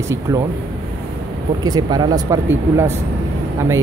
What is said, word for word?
ciclón, porque separa las partículas a medida